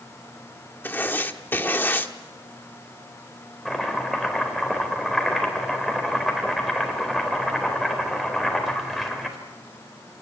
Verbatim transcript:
(no speech)